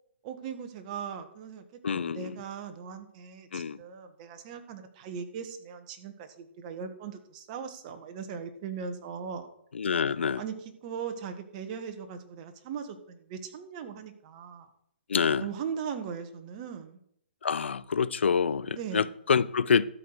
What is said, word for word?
어 그리고 제가 그런 생각했죠. 음음음. '내가 너한테 음. 지금 내가 생각하는 거 다 얘기했으면 지금까지 우리가 열 번도 더 싸웠어.' 막 이런 생각이 들면서 네네. 아니 기껏 자기 배려해 줘 가지고 내가 참아 줬더니 왜 참냐고 하니까 네. 너무 황당한 거예요 저는. 아 그렇죠. 야 네. 약간 그렇게